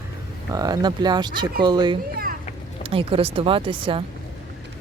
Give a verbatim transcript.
на пляж чи коли, і користуватися